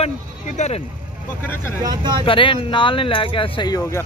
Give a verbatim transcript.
किधर घरे नाल नहीं लैके सही हो गया।